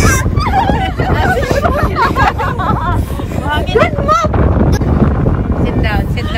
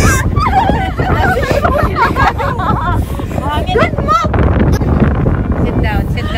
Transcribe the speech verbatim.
Good mom! Sit down, sit down.